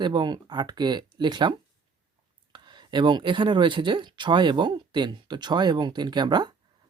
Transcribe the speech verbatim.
এবং আটকে লিখলাম এবং এখানে রয়েছে যে ছয় এবং তিন, তো ছয় এবং তিনকে আমরা